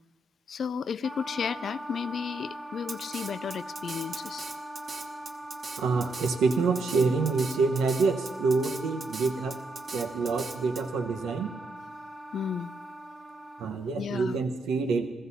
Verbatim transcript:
So if we could share that, maybe we would see better experiences. Uh, speaking of sharing, you said, have you explored the GitHub catalog data for design? Hmm. Uh, yeah, you Yeah. can feed it